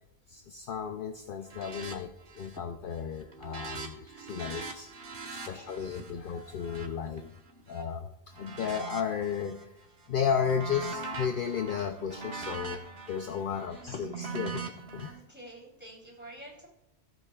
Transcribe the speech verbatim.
s- some instance that we might encounter um, snakes, especially if we go to like uh, there are they are just hidden in the bushes, so there's a lot of snakes here. Okay, thank you for your